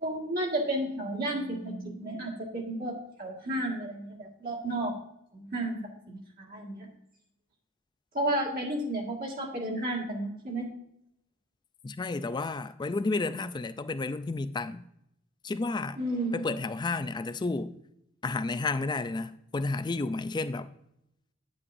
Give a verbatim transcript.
คงน่าจะเป็นแถวย่านเศรษฐกิจไหมอาจจะเป็นพวกแถวห้างอะไรเงี้ยแบบรอบนอกของห้างกับสินค้าอย่างเงี้ยเพราะว่าวัยรุ่นส่วนใหญ่เขาก็ชอบไปเดินห้างกันใช่ไหมใช่แต่ว่าวัยรุ่นที่ไปเดินห้างส่วนใหญ่ต้องเป็นวัยรุ่นที่มีตังค์คิดว่าอืมไปเปิดแถวห้างเนี่ยอาจจะสู้อาหารในห้างไม่ได้เลยนะควรจะหาที่อยู่ใหม่เช่นแบบ